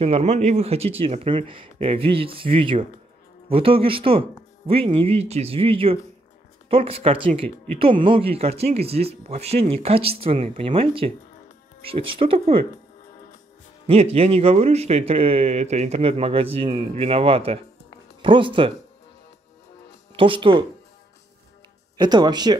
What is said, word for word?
все нормально, и вы хотите, например, видеть видео. В итоге что? Вы не видите видео, только с картинкой. И то многие картинки здесь вообще некачественные, понимаете? Это что такое? Нет, я не говорю, что это, это интернет-магазин виновата. Просто то, что это вообще